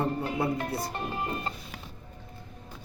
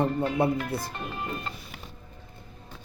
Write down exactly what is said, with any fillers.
mag-display.